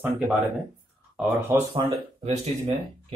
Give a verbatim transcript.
Fund के बारे में। और हाउस फंड वेस्टेज में